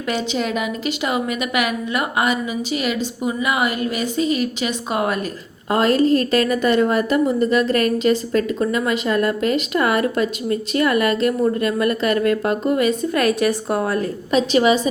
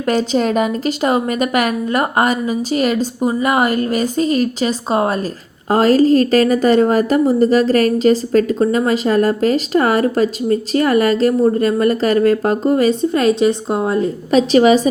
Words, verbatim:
Prepare చేయడానికి stove మీద ప్యాన్లో ఆరు నుంచి ఏడు స్పూన్ల ఆయిల్ వేసి హీట్ చేసుకోవాలి. ఆయిల్ హీట్ అయిన తర్వాత ముందుగా గ్రైండ్ చేసి పెట్టుకున్న మసాలా పేస్ట్, ఆరు పచ్చిమిర్చి, అలాగే మూడు రెమ్మల కరివేపాకు వేసి ఫ్రై చేసుకోవాలి. పచ్చివాసన